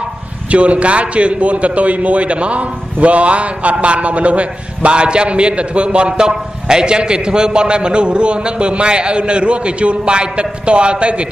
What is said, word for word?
chuồn cá trường buôn cả tôi môi tầm mó vò ọt bàn mà mình đâu hay bà chẳng miên là thưa bon tốc ấy chẳng cái thưa bon này mà nu rua nó bờ mai ở nơi rua cái chuồn bài tập to tới cái